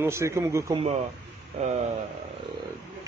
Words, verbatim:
نوصيكم نقول لكم